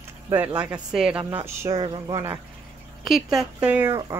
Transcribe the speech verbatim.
But like I said, I'm not sure if I'm going to keep that there or